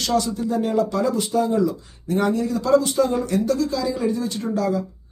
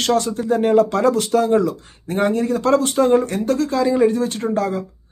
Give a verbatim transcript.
വിശ്വാസത്തിൽ തന്നെയുള്ള പല പുസ്തകങ്ങളിലും, നിങ്ങൾ അംഗീകരിക്കുന്ന പല പുസ്തകങ്ങളിലും എന്തൊക്കെ കാര്യങ്ങൾ എഴുതി വെച്ചിട്ടുണ്ടാകാം?